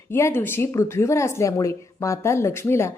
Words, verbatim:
या दिवशी पृथ्वीवर असल्यामुळे माता लक्ष्मीला